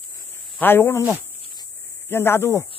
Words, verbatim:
아, 요거는 뭐, 그냥 놔두고.